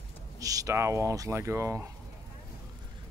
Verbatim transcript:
Star Wars Lego.